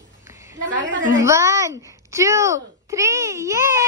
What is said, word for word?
One, two, three, yeah!